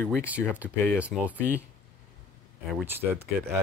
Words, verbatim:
weeks you have to pay a small fee, uh, which that get added